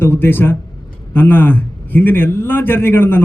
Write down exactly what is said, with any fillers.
ಉದ್ದೇಶ. ನನ್ನ ಹಿಂದಿನ ಎಲ್ಲ ಜರ್ನಿಗಳನ್ನು